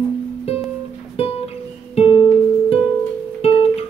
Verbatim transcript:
(no speech)